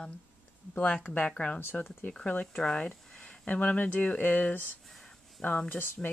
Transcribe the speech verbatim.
um, black background so that the acrylic dried. And what I'm going to do is um, just make